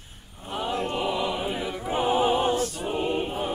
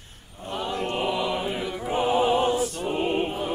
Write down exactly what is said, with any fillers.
I